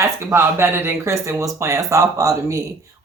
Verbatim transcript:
basketball better than Kristen was playing softball to me.